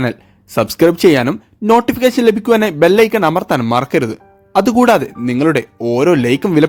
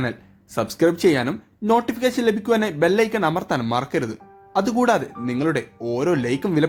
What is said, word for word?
Channel subscribe ചെയ്യാനും notification ലഭിക്കുവാനായി bell icon അമർത്താനും മറക്കരുത്. അതുകൂടാതെ നിങ്ങളുടെ ഓരോ ലൈക്കും വില